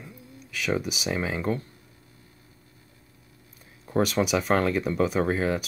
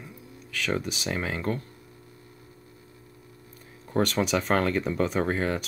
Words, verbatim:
showed the same angle. Of course, once I finally get them both over here, that's